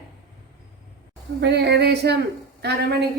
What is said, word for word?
അപ്പോൾ ഏകദേശം അരമണിക്ക്